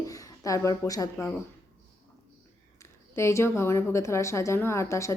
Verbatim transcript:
তারপর প্রসাদ পাবো। তো এই যে ভগবানের ভোগের থালা সাজানো, আর তার সাথে